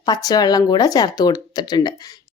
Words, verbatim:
പച്ചവെള്ളം കൂടെ ചേർത്ത് കൊടുത്തിട്ടുണ്ട്.